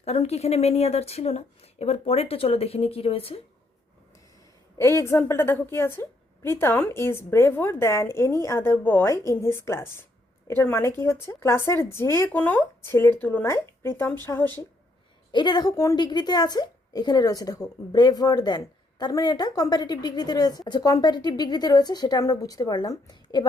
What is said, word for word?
কারণ কি এখানে মেনি আদার ছিল না। এবার পরেরটা চলো দেখে নিই কী রয়েছে। এই এক্সাম্পলটা দেখো কি আছে, Pritam is braver than any other boy in his class. এটার মানে কি হচ্ছে, ক্লাসের যে কোনো ছেলের তুলনায় প্রীতম সাহসী। এইটা দেখো কোন ডিগ্রিতে আছে, এখানে রয়েছে দেখো ব্রেভার দ্যান, তার মানে এটা কম্প্যারেটিভ ডিগ্রিতে রয়েছে। আচ্ছা কম্প্যারেটিভ ডিগ্রিতে রয়েছে সেটা আমরা বুঝতে পারলাম। এবার